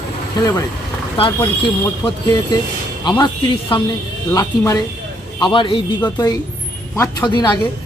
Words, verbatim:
ছেলে বাড়ি। তারপরে সে মদ ফদ খেয়েছে, আমার স্ত্রীর সামনে লাথি মারে। আবার এই বিগত এই পাঁচ ছ দিন আগে